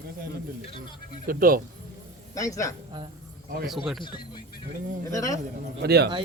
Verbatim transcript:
കിട്ടോ? താങ്ക്സ്. സുഖമായിട്ട് കിട്ടും. മതിയോ?